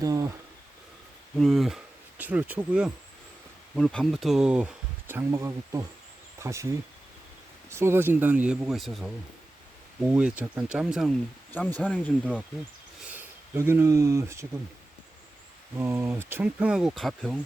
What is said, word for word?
어, 오늘 칠월 초고요. 오늘 밤부터 장마가 또 다시 쏟아진다는 예보가 있어서 오후에 잠깐 짬산, 짬산행 좀 들어갔고요. 여기는 지금 어, 청평하고 가평